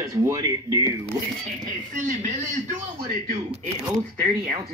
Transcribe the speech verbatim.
That's what it do. Silly Billy is doing what it do. It holds thirty ounces.